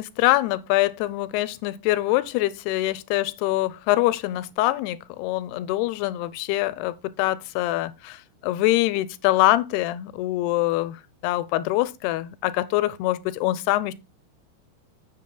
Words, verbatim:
Странно, поэтому, конечно, в первую очередь, э, я считаю, что хороший наставник, он должен вообще, э, пытаться выявить таланты у, да, у подростка, о которых, может быть, он сам ещ